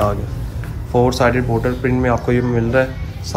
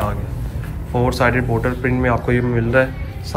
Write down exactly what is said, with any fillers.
Four sided border print में आपको ये मिल रहा है।